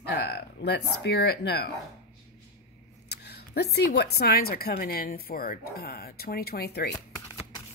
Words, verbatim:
uh, let Spirit know. Let's see what signs are coming in for uh, twenty twenty-three.